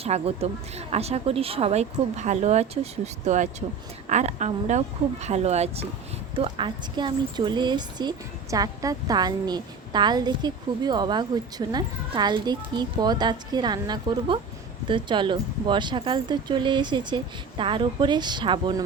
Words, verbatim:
স্বাগতম। আশা করি সবাই খুব ভালো আছো, সুস্থ আছো, আর আমরাও খুব ভালো আছি। তো আজকে আমি চলে এসেছি চারটা তাল নিয়ে। তাল দেখে খুবই অবাক হচ্ছ না? তাল দিয়ে কী পদ আজকে রান্না করব? তো চলো, বর্ষাকাল তো চলে এসেছে, তার উপরে শ্রাবণ